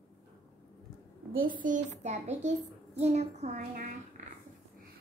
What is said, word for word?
This is the biggest unicorn I have.